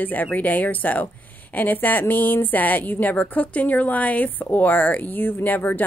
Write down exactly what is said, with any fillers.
every day or so. And if that means that you've never cooked in your life, or you've never done